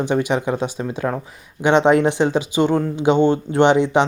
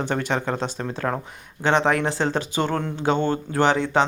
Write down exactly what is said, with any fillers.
विचार करत असतो मित्रांनो. घरात आई नसेल तर चुरून गहू, ज्वारी, तांदूळ